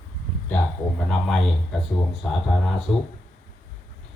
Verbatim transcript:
จากองค์อนามัยกระทรวงสาธารณสุข